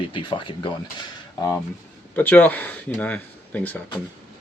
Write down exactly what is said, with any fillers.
be fucking gone. Um, but yeah, you know, things happen.